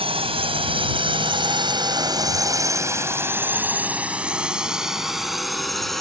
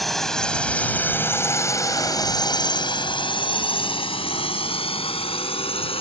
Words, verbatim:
(no speech)